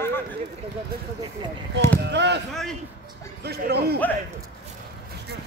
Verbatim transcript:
dez, hein? dois para um.